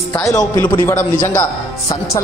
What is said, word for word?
స్థాయిలో పిలుపునివ్వడం నిజంగా సంచలనం.